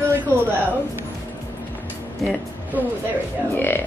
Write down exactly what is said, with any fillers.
Really cool though. Yeah. Oh, there we go. Yeah.